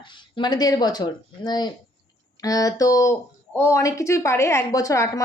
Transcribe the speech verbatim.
মানে দেড় বছর। তো ও অনেক কিছুই পারে, এক বছর আট মাস